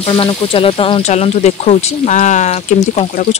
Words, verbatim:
आपण मानकु चलो तो चलंतु देखौछि माँ केमती कंकड़ा को